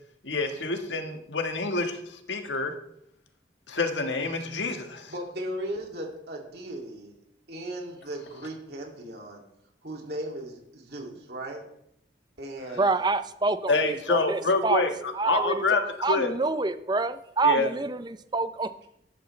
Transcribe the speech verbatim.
Jesus, and when an English speaker says the name, it's Jesus. But there is a, a deity in the Greek pantheon whose name is Zeus, right? And bro, I spoke on hey, so real quick, I'll, I'll grab the clip. I knew it, bro. I yeah. literally spoke on